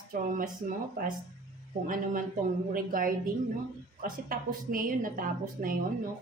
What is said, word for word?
Tromas mo, past kung ano man tong regarding, no? Kasi tapos na yun, natapos na yun, no?